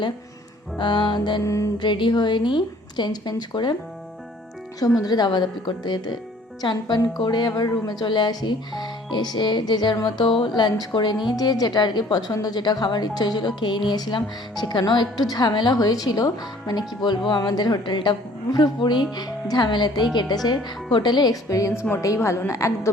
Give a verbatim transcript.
দেন ready হয়ে নিই, change ফেঞ্জ করে সমুদ্রে দাপাদাপি করতে যেতে। চান পান করে আবার রুমে চলে আসি, এসে যে যার মতো লাঞ্চ করে নিই, যে যেটা আর কি পছন্দ, যেটা খাবার ইচ্ছে হয়েছিলো খেয়ে নিয়েছিলাম। সেখানেও একটু ঝামেলা হয়েছিল, মানে কি বলবো, আমাদের হোটেলটা পুরোপুরি ঝামেলাতেই কেটেছে। হোটেলের এক্সপিরিয়েন্স মোটেই ভালো না, একদম